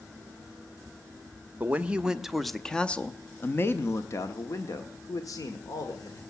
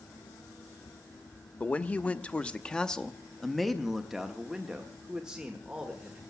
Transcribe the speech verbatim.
But when he went towards the castle, a maiden looked out of a window, who had seen all that had